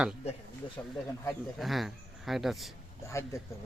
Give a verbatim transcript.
দেখেন দেখেন হাইট দেখেন, হ্যাঁ হাইট আছে, হাইট দেখতে হবে।